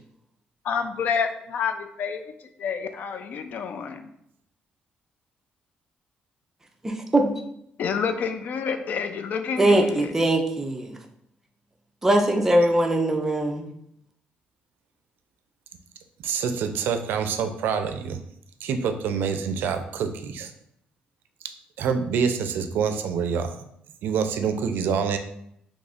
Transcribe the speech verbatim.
I'm blessed and highly favored today. How are you doing? You're looking good there. You're looking Thank good. you, thank you. Blessings, everyone in the room. Sister Tucker, I'm so proud of you. Keep up the amazing job, cookies. Her business is going somewhere, y'all. You're going to see them cookies all in